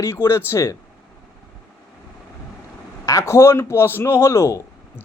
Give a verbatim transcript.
জারি করেছে। এখন প্রশ্ন হলো